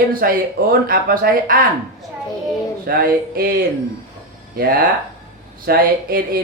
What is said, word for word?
Syai'un apa syai'an? Syai'in. Ya. Syai'in